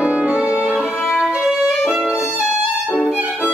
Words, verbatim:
(no speech)